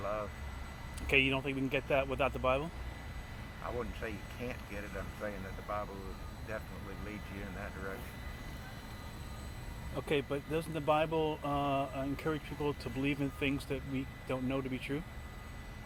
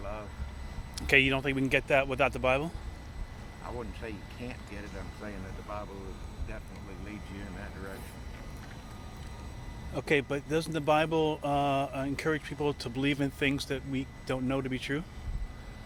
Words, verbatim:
love. Okay, you don't think we can get that without the Bible? I wouldn't say you can't get it. I'm saying that the Bible definitely leads you in that direction. Okay, but doesn't the Bible uh, encourage people to believe in things that we don't know to be true?